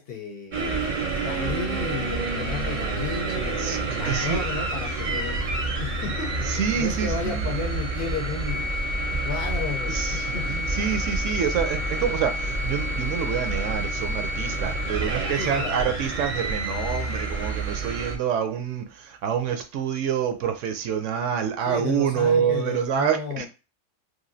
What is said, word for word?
este calor, ¿no? Para que sí, no sí, se vaya a poner mi piel en un cuadro. Sí, sí, sí, o sea, es como, o sea, yo, yo no lo voy a negar, son artistas, pero no es que sean artistas de renombre, como que me estoy yendo a un a un estudio profesional, a uno de Los Ángeles.